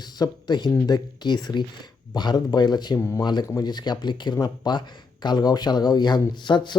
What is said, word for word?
सप्त हिंद केसरी भारत बैलाचे मालक म्हणजेच की आपले किरणप्पा कालगाव शालगाव ह्यांचाच